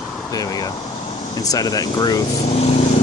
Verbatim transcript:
There we go. Inside of that groove.